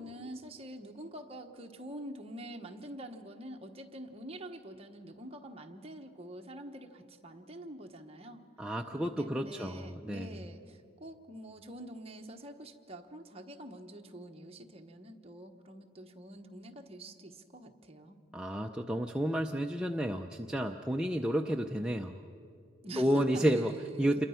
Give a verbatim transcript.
는 사실 누군가가 그 좋은 동네 만든다는 거는 어쨌든 운이라기보다는 누군가가 만들고 사람들이 같이 만드는 거잖아요. 아 그렇기 그것도 그렇죠. 때문에 네. 네. 꼭 뭐 "좋은 동네에서 살고 싶다." 그럼 자기가 먼저 좋은 이웃이 되면은 또 그러면 또 좋은 동네가 될 수도 있을 것 같아요. 아 또 너무 좋은 말씀 해 주셨네요. 진짜 본인이 노력해도 되네요. 좋은 이제 뭐 이웃들